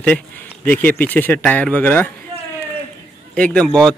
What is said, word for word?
थे। देखिए पीछे से टायर वगैरह एकदम बहुत